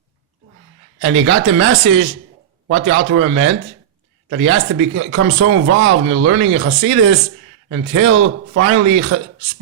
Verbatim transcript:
And he got the message, what the Alter Rebbe meant, that he has to become so involved in the learning of Hasidus until finally